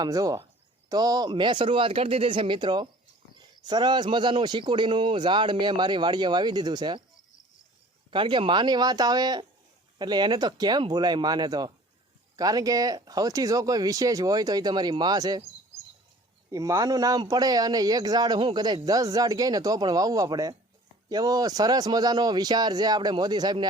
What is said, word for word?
આમ જુઓ તો મેં શરૂઆત કરી દીધી છે મિત્રો. સરસ મજાનું શીકુડીનું ઝાડ મેં મારી વાડીએ વાવી દીધું છે. કારણ કે માની વાત આવે એટલે એને તો કેમ ભૂલાય માને તો. કારણ કે સૌથી જો કોઈ વિશેષ હોય તો એ તમારી માં છે. એ માનું નામ પડે અને એક ઝાડ હું કદાચ દસ ઝાડ કહે ને તો પણ વાવવા પડે એવો સરસ મજાનો વિચાર જે આપણે મોદી સાહેબને